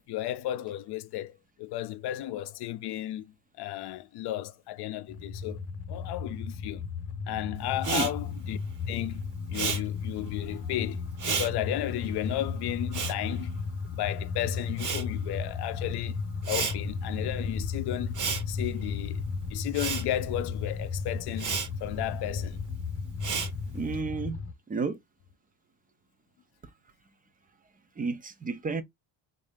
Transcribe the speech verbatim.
your effort was wasted because the person was still being uh, lost at the end of the day. So how, how will you feel? And how, how do you think you, you, you will be repaid? Because at the end of the day, you were not being thanked by the person you, whom you were actually helping, and then you still don't see the you still don't get what you were expecting from that person. Mm, you know, it depends.